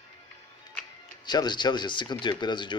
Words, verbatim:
Çalışır çalışır, sıkıntı yok. Biraz önce